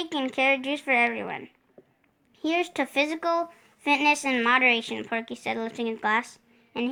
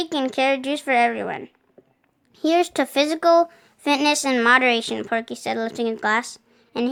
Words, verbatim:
and carrot juice for everyone. Here's to physical fitness and moderation, Porky said, lifting his glass.